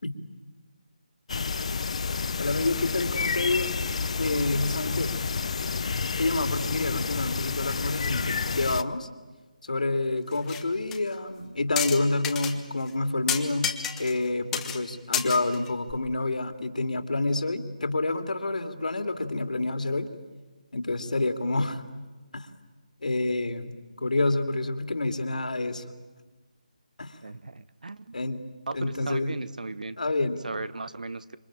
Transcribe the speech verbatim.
Allora meglio che per conto e antes te llamaba porque quería continuar un poquito la conversación que llevábamos sobre cómo fue tu día y también te contar cómo, cómo me fue el mío, eh, porque pues yo hablé un poco con mi novia y tenía planes hoy. Te podría contar sobre esos planes, lo que tenía planeado hacer hoy. Entonces estaría como eh, curioso, curioso porque no hice nada de eso. En- No, pero está muy bien, entonces, está muy bien. ah, bien. Saber más o menos qué